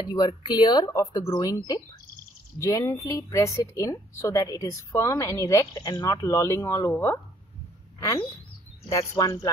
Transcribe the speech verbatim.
You are clear of the growing tip. Gently press it in so that it is firm and erect and not lolling all over. And that's one plant.